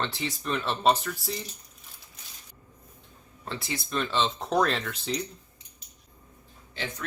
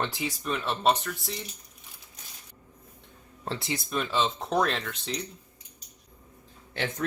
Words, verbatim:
one teaspoon of mustard seed, one teaspoon of coriander seed, and three